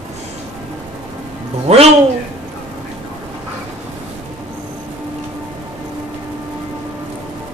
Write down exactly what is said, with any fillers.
Well.